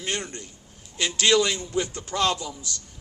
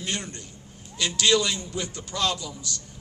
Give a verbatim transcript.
community in dealing with the problems